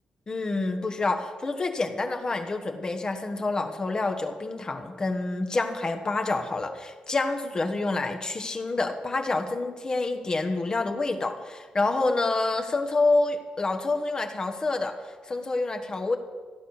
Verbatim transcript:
嗯，不需要，就是最简单的话，你就准备一下生抽、老抽、料酒、冰糖跟姜，还有八角好了。姜是主要是用来去腥的，八角增添一点卤料的味道。然后呢，生抽、老抽是用来调色的，生抽用来调味。